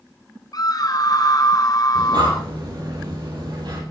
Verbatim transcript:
(no speech)